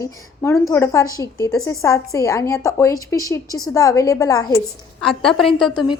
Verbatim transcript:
म्हणून थोडंफार शिकते. तसे सातशे आणि आता ओ एच पी शीटची सुद्धा अवेलेबल आहेच. आतापर्यंत तुम्ही